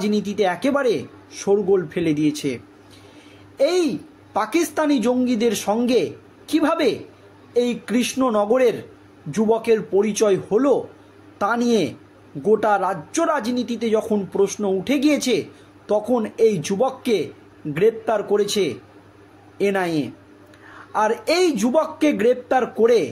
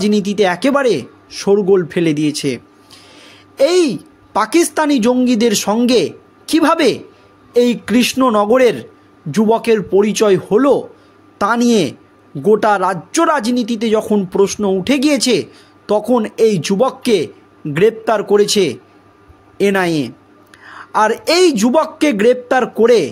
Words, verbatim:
রাজনীতিতে একেবারে শোরগোল ফেলে দিয়েছে। এই পাকিস্তানি জঙ্গিদের সঙ্গে কিভাবে এই কৃষ্ণনগরের যুবকের পরিচয় হলো তা নিয়ে গোটা রাজ্য রাজনীতিতে যখন প্রশ্ন উঠে গিয়েছে তখন এই যুবককে গ্রেপ্তার করেছে এনআইএ। আর এই যুবককে গ্রেপ্তার করে